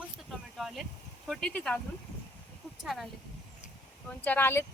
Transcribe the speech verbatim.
मस्त टोमॅटो आलेत, छोटे तेच अजून खूप छान आले, दोन चार आलेत.